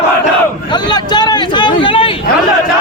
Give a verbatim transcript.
கள்ளச்சாராய சாவுகளை